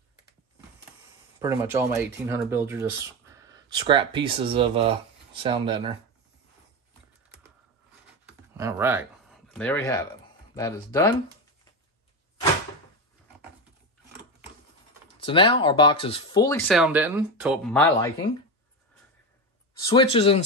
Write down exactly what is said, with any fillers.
Pretty much all my eighteen hundred builds are just scrap pieces of uh, sound deadener. All right, there we have it. That is done. So now our box is fully sound deadened to my liking. Switches and